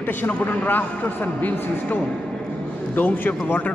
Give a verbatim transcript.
Presentation of wooden rafters and beams in stone, dome-shaped water